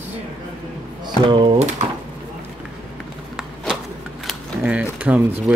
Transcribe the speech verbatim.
So it comes with